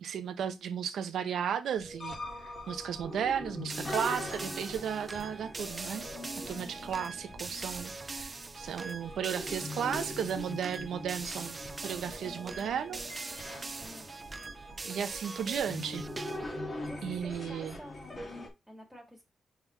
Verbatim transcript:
em cima das, de músicas variadas, e músicas modernas, música clássica, depende da, da, da turma, né? A turma de clássico são, são coreografias clássicas, a moderno, moderno são coreografias de moderno, e assim por diante. E... É na própria